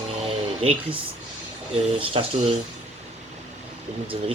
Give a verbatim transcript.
Äh, Regis äh, Statue, um so eine